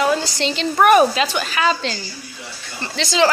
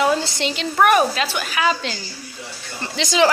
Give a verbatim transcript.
fell in the sink and broke. That's what happened. This is what